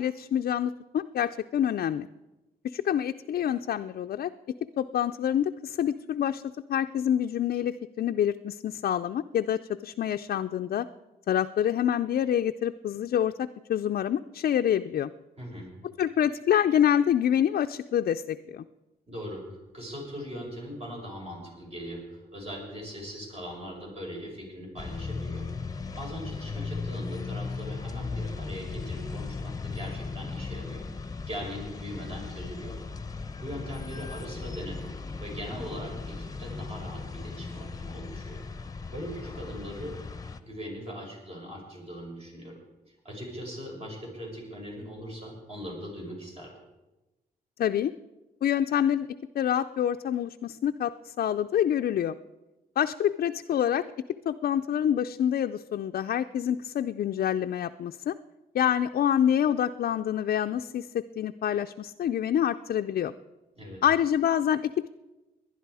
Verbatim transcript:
İletişimi canlı tutmak gerçekten önemli. Küçük ama etkili yöntemler olarak ekip toplantılarında kısa bir tur başlatıp herkesin bir cümleyle fikrini belirtmesini sağlamak ya da çatışma yaşandığında tarafları hemen bir araya getirip hızlıca ortak bir çözüm aramak işe yarayabiliyor. Hı hı. Bu tür pratikler genelde güveni ve açıklığı destekliyor. Doğru. Kısa tur yöntemi bana daha mantıklı geliyor. Özellikle sessiz kalanlar da böylece fikrini paylaşabiliyor. Bazen çatışma çıktığında tarafları hemen bir araya getirip konuşmak da gerçekten işe yarıyor. Gerginlik büyümeden çözülüyor. Bu yöntemleri ara sıra denedim ve genel olarak ekipte daha rahat bir iletişim ortamı oluşuyor. Böyle küçük adımları güveni ve açıklığını arttırdığını düşünüyorum. Açıkçası başka pratik önerin olursa onları da duymak isterdim. Tabii, bu yöntemlerin ekipte rahat bir ortam oluşmasına katkı sağladığı görülüyor. Başka bir pratik olarak ekip toplantıların başında ya da sonunda herkesin kısa bir güncelleme yapması, yani o an neye odaklandığını veya nasıl hissettiğini paylaşması da güveni arttırabiliyor. Evet. Ayrıca bazen ekip